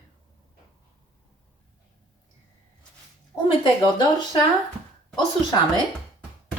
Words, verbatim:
Umytego dorsza osuszamy.